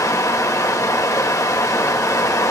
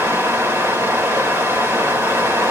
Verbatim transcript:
(no speech)